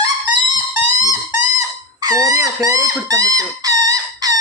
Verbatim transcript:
കേറിയോ കേറിയ പിടുത്തം വിട്ടു.